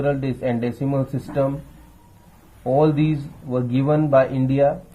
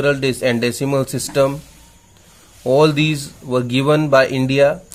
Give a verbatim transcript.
and decimal system, all these were given by India